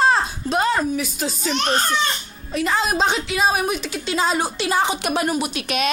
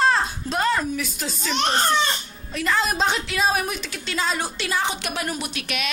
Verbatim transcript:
Bar, Mister Simple. Inaaway, bakit inaaway mo? Tinalo, tinakot ka ba nung butike?